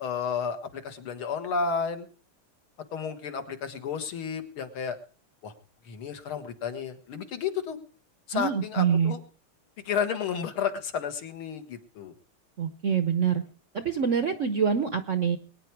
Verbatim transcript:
eee, aplikasi belanja online, atau mungkin aplikasi gosip yang kayak, "Wah, gini ya sekarang beritanya ya." Lebih kayak gitu tuh. Oh, Saking aku tuh oke. pikirannya mengembara ke sana sini gitu. Oke, benar. Tapi sebenarnya tujuanmu apa nih?